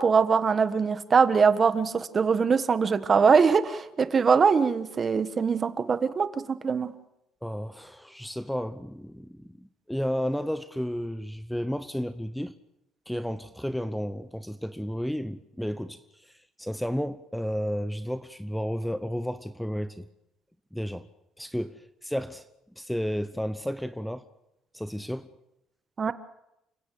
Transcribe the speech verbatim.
pour avoir un avenir stable et avoir une source de revenus sans que je travaille. Et puis voilà, il s'est s'est mis en couple avec moi, tout simplement. Ah, je sais pas. Il y a un adage que je vais m'abstenir de dire, qui rentre très bien dans, dans cette catégorie. Mais écoute, sincèrement, euh, je dois que tu dois revoir, revoir tes priorités, déjà. Parce que, certes, c'est c'est un sacré connard, ça c'est sûr. Ouais.